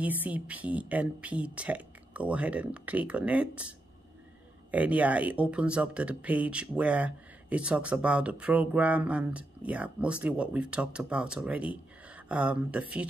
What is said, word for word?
D C P N P Tech. Go ahead and click on it. And yeah, it opens up to the page where it talks about the program and yeah, mostly what we've talked about already. Um, the features